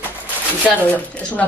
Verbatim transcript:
Y claro, es una